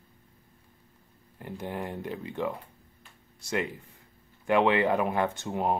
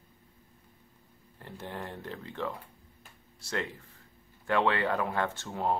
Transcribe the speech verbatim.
And then there we go. Save. That way I don't have to um